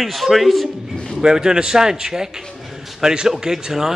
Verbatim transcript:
Street, where we're doing a sound check for this little gig tonight.